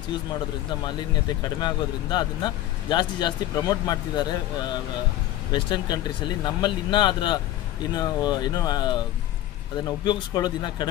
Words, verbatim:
Use ಮಾಡೋದ್ರಿಂದ ಮಾಲಿನ್ಯತೆ ಕಡಿಮೆ ಆಗೋದ್ರಿಂದ ಅದನ್ನು ಜಾಸ್ತಿ ಜಾಸ್ತಿ ಪ್ರಮೋಟ್ ಮಾಡ್ತಿದ್ದಾರೆ ವೆಸ್ಟರ್ನ್ ಕಂಟ್ರೀಸಲ್ಲಿ. ನಮ್ಮಲ್ಲಿ ಇನ್ನೂ ಅದರ ಇನ್ನು ಏನು ಅದನ್ನು ಉಪಯೋಗಿಸ್ಕೊಳ್ಳೋದು ಇನ್ನೂ ಕಡಿಮೆ.